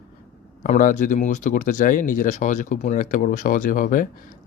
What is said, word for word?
আমরা যদি মুখস্থ করতে যাই নিজেরা সহজে খুব মনে রাখতে পারবো সহজেভাবে।